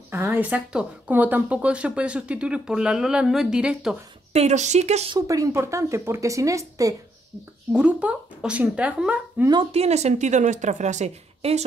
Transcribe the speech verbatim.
Ah, exacto. Como tampoco se puede sustituir por la Lola, no es directo. Pero sí que es súper importante, porque sin este grupo o sintagma no tiene sentido nuestra frase. Eso